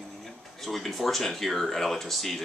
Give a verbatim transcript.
So we've been fortunate here at L H S C to